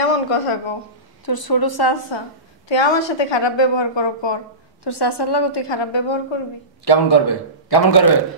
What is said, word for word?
এমন কথা কও তোর ছোট চাচা তুই আমার সাথে খারাপ ব্যবহার করো কর তোর চাচার লাগো তুই খারাপ ব্যবহার করবি কেমন করবে কেমন করবে